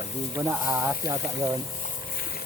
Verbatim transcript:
Hindi ko na ahas yata yun.